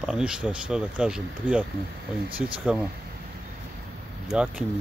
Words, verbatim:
Pa ništa, šta da kažem, prijatno ovim cickama, jakim.